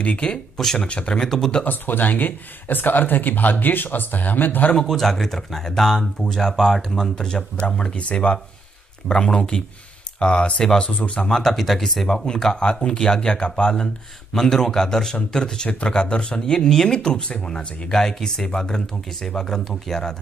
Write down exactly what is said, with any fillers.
के पुष्य नक्षत्र में, तो बुध अस्त हो जाएंगे। इसका अर्थ है कि भाग्येश अस्त है। हमें धर्म को जागृत रखना है, दान, पूजा पाठ, मंत्र जप, ब्राह्मण की सेवा, ब्राह्मणों की आ, सेवा शुश्रूषा, माता पिता की सेवा, उनका आ, उनकी आज्ञा का पालन, मंदिरों का दर्शन, तीर्थ क्षेत्र का दर्शन, ये नियमित रूप से होना चाहिए। गाय की सेवा, ग्रंथों की सेवा, ग्रंथों की आराधना।